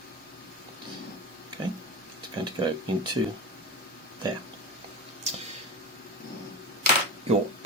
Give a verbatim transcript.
Okay, it's going to go into there. Your